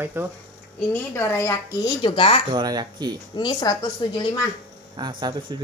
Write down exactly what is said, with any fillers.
Itu? Ini dorayaki juga. Dorayaki. Ini seratus tujuh puluh lima. Ah, seratus tujuh puluh lima.